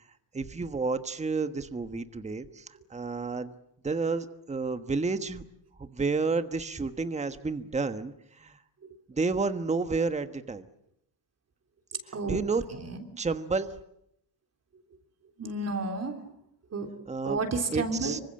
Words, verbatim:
If you watch uh, this movie today, uh, the uh, village where this shooting has been done, they were nowhere at the time. Do you know Okay. Chambal? No. Wh- Uh, What is it's temple?